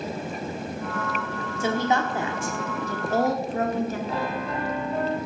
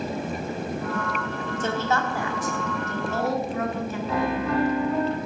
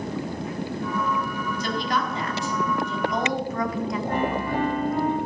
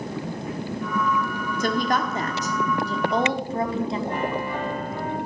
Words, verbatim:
So he got that, an old broken deckhand.